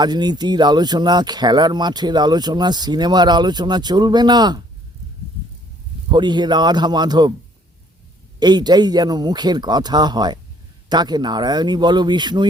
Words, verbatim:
রাজনীতির আলোচনা, খেলার মাঠের আলোচনা, সিনেমার আলোচনা চলবে না। হরিহে রাধা মাধব এইটাই যেন মুখের কথা হয়। তাকে নারায়ণী বলো, বিষ্ণু